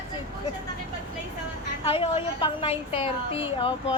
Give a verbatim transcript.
Doon po siya nakipag-play sa ano. Ay, oo, yung pang nine thirty. Opo.